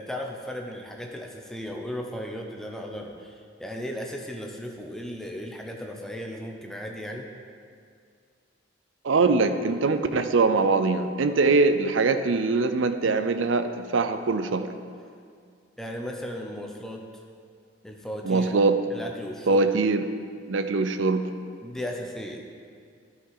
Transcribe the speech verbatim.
تعرف الفرق بين الحاجات الأساسية وإيه الرفاهيات اللي أنا أقدر، يعني إيه الأساسي اللي أصرفه وإيه ال- إيه الحاجات الرفاهية اللي ممكن عادي يعني. اقول لك انت ممكن نحسبها مع بعضينا. انت ايه الحاجات اللي لازم تعملها تدفعها كل شهر؟ يعني مثلا المواصلات، الفواتير، مواصلات، الأكل والشرب. فواتير، الاكل والشرب. دي أساسية.